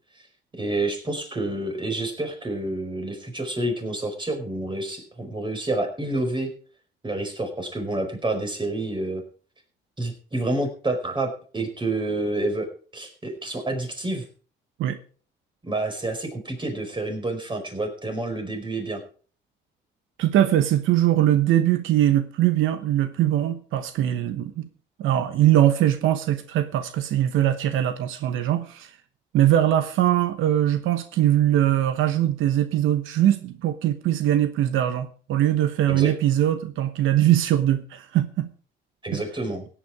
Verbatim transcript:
Et je pense que et j'espère que les futures séries qui vont sortir vont réussi vont réussir à innover leur histoire. Parce que bon, la plupart des séries, heu, qui qui vraiment t'attrapent et te et ve et qui sont addictives, Oui. bah, c'est assez compliqué de faire une bonne fin, tu vois? Tellement le début est bien. Tout à fait, c'est toujours le début qui est le plus bien, le plus bon parce qu'ils alors ils l'ont fait, je pense, exprès parce que c'est ils veulent attirer l'attention des gens. Mais vers la fin, heu, je pense qu'ils, heu, rajoutent des épisodes juste pour qu'ils puissent gagner plus d'argent. Au lieu de faire un Exact épisode, donc il a divisé sur deux. exactement.